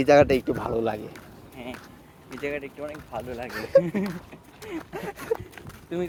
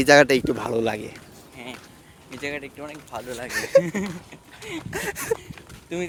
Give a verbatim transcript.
এই জায়গাটা একটু ভালো লাগে। হ্যাঁ এই জায়গাটা একটু অনেক ভালো লাগে। তুমি